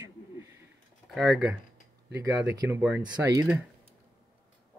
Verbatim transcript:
Carga ligada aqui no borne de saída.